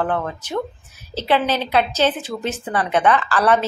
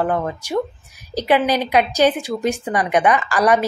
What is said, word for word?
Follow అవ్వచ్చు. ఇక్కడ నేను కట్ చేసి చూపిస్తున్నాను కదా, అలా